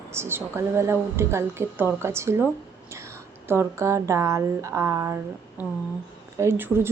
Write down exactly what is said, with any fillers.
সকালবেলা উঠে কালকে তরকা ছিল, তরকা ডাল আর এই ঝুড়ি